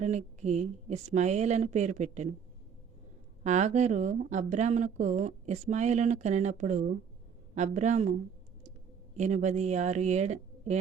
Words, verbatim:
అతనికి ఇస్మాయేల్ అని పేరు పెట్టెను. ఆగారు అబ్రామునకు ఇస్మాయేలును కనినప్పుడు అబ్రాము ఎనభై ఆరు ఏడు